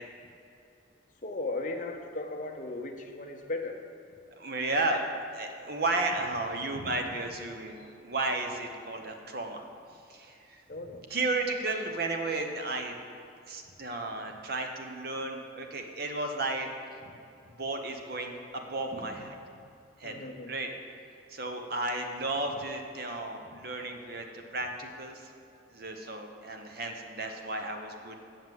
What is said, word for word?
So we have to talk about uh, which one is better. Well, yeah, uh, why now you might be assuming why is it called a trauma? No, no. Theoretical, whenever I uh, try to learn, okay, it was like board is going above my head, head, Mhm. right? So I loved it, you know, learning with the practicals. So so- and hence that's why I was good